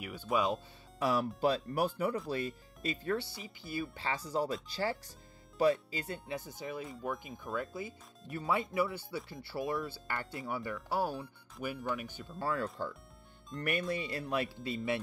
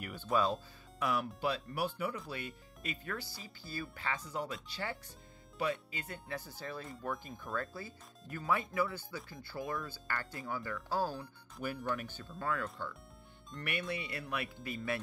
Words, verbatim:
U as well. Um, but most notably, if your C P U passes all the checks, but isn't necessarily working correctly, you might notice the controllers acting on their own when running Super Mario Kart. Mainly in like the menu.